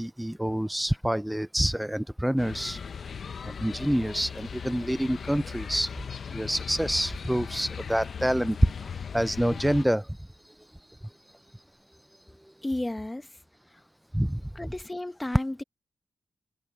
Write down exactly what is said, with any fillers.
C E Os, pilots, uh, entrepreneurs, and engineers, and even leading countries. Their success proves that talent has no gender. Yes, at the same time,